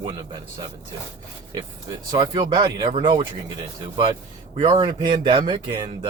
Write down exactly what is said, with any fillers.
wouldn't have been a seven two. If so, I feel bad. You never know what you're gonna get into. But we are in a pandemic, and